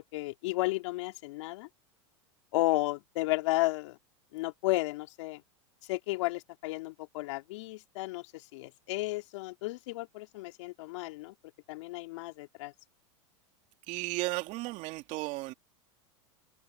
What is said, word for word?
porque igual y no me hace nada, o de verdad no puede, no sé. Sé que igual le está fallando un poco la vista, no sé si es eso, entonces igual por eso me siento mal, ¿no? Porque también hay más detrás. Y en algún momento